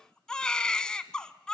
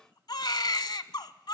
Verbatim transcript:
(no speech)